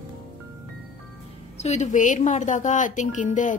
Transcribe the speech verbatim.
so ಇದು wear ಮಾಡಿದಾಗ I think ಹಿಂದೆ ಐ